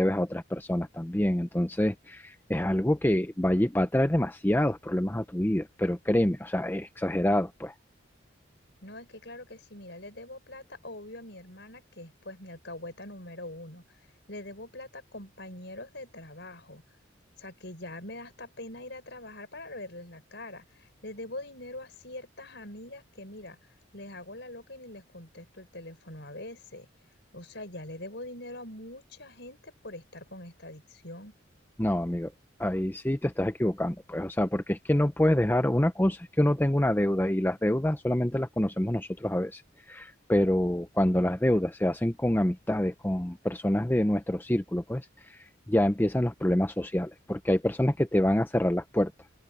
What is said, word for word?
debes a otras personas también. Entonces, es algo que va a, lle- va a traer demasiados problemas a tu vida, pero créeme, o sea, es exagerado, pues. No, es que claro que sí, mira, le debo plata obvio a mi hermana, que es pues mi alcahueta número uno. Le debo plata a compañeros de trabajo. O sea, que ya me da hasta pena ir a trabajar para verles la cara. Le debo dinero a ciertas amigas que, mira, les hago la loca y ni les contesto el teléfono a veces. O sea, ya le debo dinero a mucha gente por estar con esta adicción. No, amigo, ahí sí te estás equivocando, pues, o sea, porque es que no puedes dejar, una cosa es que uno tenga una deuda y las deudas solamente las conocemos nosotros a veces, pero cuando las deudas se hacen con amistades, con personas de nuestro círculo, pues, ya empiezan los problemas sociales, porque hay personas que te van a cerrar las puertas.